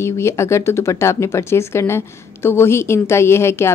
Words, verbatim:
हुई है। अगर तो दुपट्टा आपने परचेज़ करना है तो वही इनका ये है कि आप